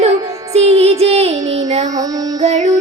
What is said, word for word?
ಸಿಹಿಜೇನಿನ ಹೊಂಗಳು